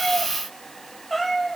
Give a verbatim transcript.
(no speech)